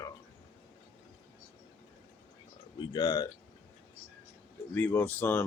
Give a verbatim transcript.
We got Vivo Sun